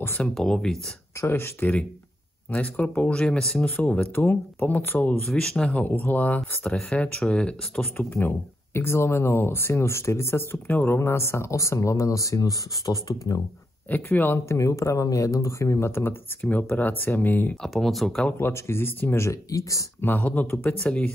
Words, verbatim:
osem polovíc, čo je štyri. Najskôr použijeme sinusovú vetu pomocou zvyšného uhla v streche, čo je sto stupňov. X lomeno sinus štyridsať stupňov rovná sa osem lomeno sinus sto stupňov. Ekvivalentnými úpravami a jednoduchými matematickými operáciami a pomocou kalkulačky zistíme, že x má hodnotu päť celá